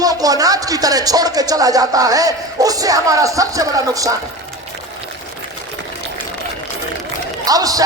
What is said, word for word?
को अनाज की तरह छोड़ के चला जाता है, उससे हमारा सबसे बड़ा नुकसान है। अब